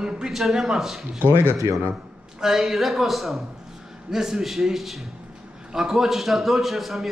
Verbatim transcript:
Priča nemački. Kolega ti je ona. I rekao sam, ne smiješ ići. Ako hoćeš da doći, sam je